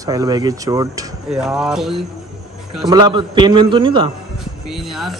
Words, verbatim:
साहिल भाई की चोट यार, तो मतलब पेन वेन तो नहीं था? पेन यार